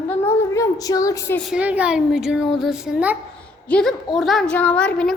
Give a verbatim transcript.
Ne oldu biliyor musun? Çığlık sesleri geldi müdürün odasından. Gidip oradan canavar beni